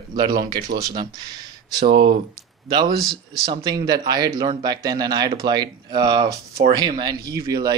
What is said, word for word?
let alone get close to them. So that was something that I had learned back then, and I had applied uh, for him, and he realized